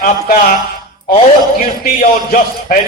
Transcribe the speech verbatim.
आपका और कीर्ति और जस फैले।